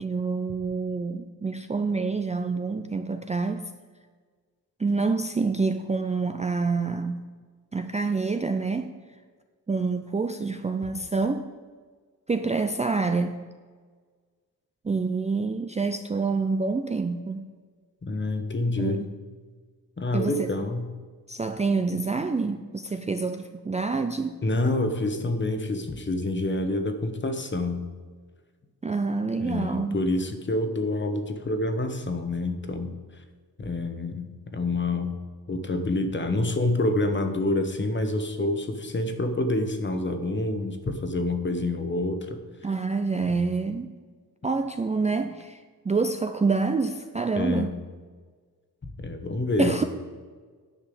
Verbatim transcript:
Eu me formei já há um bom tempo atrás, não segui com a a carreira, né, com um curso de formação, fui para essa área. E já estou há um bom tempo. Ah, entendi. Hum. Ah, E você legal. só tem o design? Você fez outra faculdade? Não, eu fiz também, fiz, fiz engenharia da computação. Ah, É por legal. isso que eu dou aula de programação, né? Então, é, é uma outra habilidade. Não sou um programador assim, mas eu sou o suficiente para poder ensinar os alunos, para fazer uma coisinha ou outra. Ah, já é ótimo, né? Duas faculdades? Caramba. É, é, vamos ver.